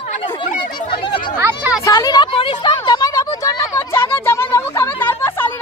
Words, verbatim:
শালীরা পরিশ্রম জামাই বাবুর জন্য করছে, আগে জামাই বাবু খাবে তারপর শালীরা।